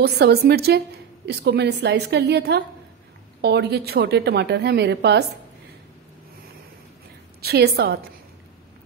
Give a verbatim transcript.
दो सब्ज मिर्चें, इसको मैंने स्लाइस कर लिया था, और ये छोटे टमाटर हैं मेरे पास छह सात।